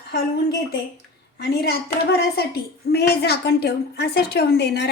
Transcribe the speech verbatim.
हलवून घेते आणि रात्रभरासाठी मी हे झाकण ठेवून असंच ठेवून देणार.